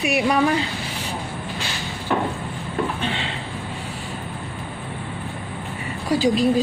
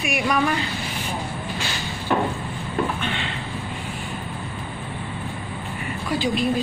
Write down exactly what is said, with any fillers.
Si Mama. Kok jogging